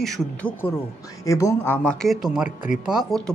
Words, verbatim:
শুদ্ধ করো এবং আমাকে তোমার কৃপা ও